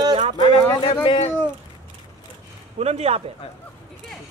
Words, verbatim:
यहाँ पे पूनम जी यहाँ पे